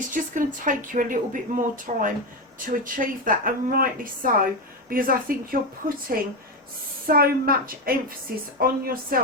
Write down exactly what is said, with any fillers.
It's just going to take you a little bit more time to achieve that, and rightly so, because I think you're putting so much emphasis on yourself